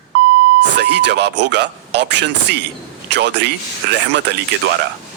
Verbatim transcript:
सही जवाब होगा ऑप्शन सी, चौधरी रहमत अली के द्वारा।